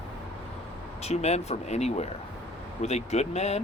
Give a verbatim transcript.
Two men from anywhere. Were they good men?